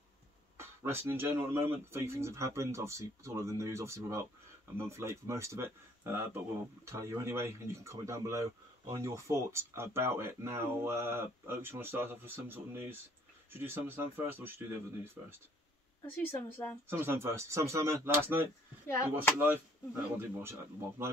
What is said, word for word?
wrestling in general at the moment. A few things have happened. Obviously, it's all over the news. Obviously, we're about a month late for most of it, uh, but we'll tell you anyway, and you can comment down below on your thoughts about it. Now, uh, Oaks, you want to start off with some sort of news? Should we do SummerSlam first, or should we do the other news first? Let's do SummerSlam. SummerSlam first. SummerSlam, man, last night. Yeah. You watched it live? Mm-hmm. No, I didn't watch it well, live.